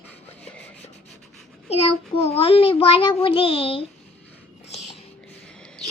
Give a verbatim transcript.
এরকম আমি বড় করে